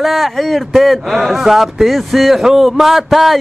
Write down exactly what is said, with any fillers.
la xirteen xisaabtiisii xumaatay